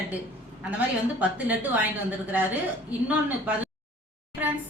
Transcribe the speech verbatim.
லட்டு அந்த மாதிரி வந்து பத்து லட்டு வாங்கிட்டு வந்திருக்கிறாரு. இன்னொன்னு ஃப்ரெண்ட்ஸ்